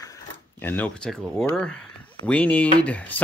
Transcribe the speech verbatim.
in no particular order. We need